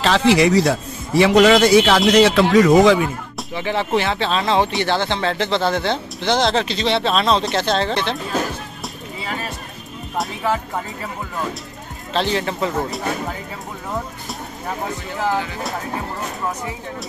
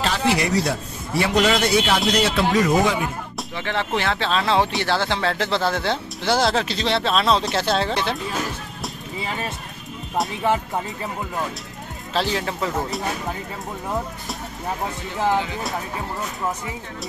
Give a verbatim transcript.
काफी हैवी था, ये हमको लग रहा था एक आदमी से ये कंप्लीट होगा भी नहीं। तो अगर आपको यहाँ पे आना हो तो ये ज़्यादा से हम एड्रेस बता देते हैं। तो ज़्यादा अगर किसी को यहाँ पे आना हो तो कैसे आएगा? कैसे? कालीघाट काली टेम्पल रोड, काली टेम्पल रोड, काली टेम्पल रोड, यहाँ पर सीधा काली टेम्पल रोड क्रॉसिंग।